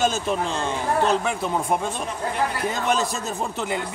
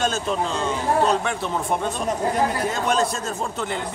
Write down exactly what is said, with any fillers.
Έβαλε τον, τον Αλμπέρτο μορφόπεδο και έβαλε σέντερφορ τον Ελμπή.